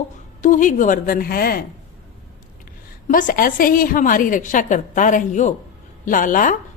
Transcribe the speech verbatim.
तू ही गोवर्धन है। बस ऐसे ही हमारी रक्षा करता रहियो लाला,